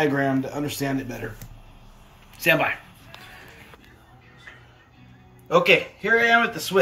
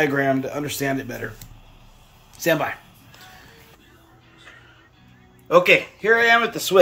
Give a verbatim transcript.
diagram to understand it better. Stand by. Okay, here I am at the switch.